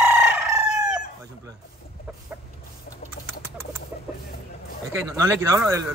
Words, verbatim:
Falla un play. Es que no, no le quitaron el...